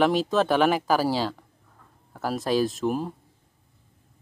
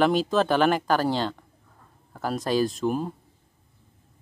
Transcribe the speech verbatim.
Dalam itu adalah nektarnya. Akan saya zoom.